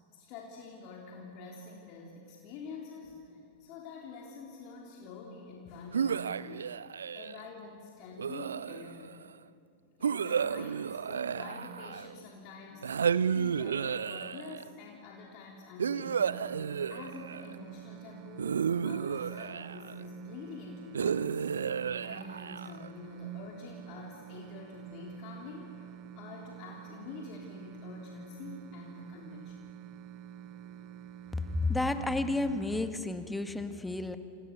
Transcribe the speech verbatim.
stretching or compressing these experiences so that lessons learned slowly in one arrive in standing. Guide patients sometimes effortless and other times unbelievable, as if the emotional taboo is bleeding into urging us either to wait calmly or to act immediately with urgency and conviction. That idea makes intuition feel